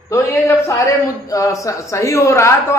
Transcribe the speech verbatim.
तो ये जब सारे सही हो रहा है तो